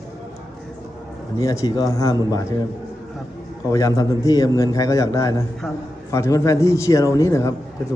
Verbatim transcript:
อันนี้อาชีพก็ห้าหมื่นบาทใช่ไหมครับก็พยายามทำเต็มที่เงินใครก็อยากได้นะครับฝากถึงแฟนๆที่เชียร์เรานี้หน่อยครับ